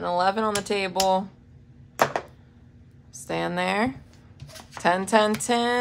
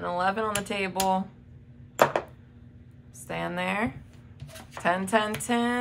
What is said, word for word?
An eleven on the table. Stand there. ten, ten, ten.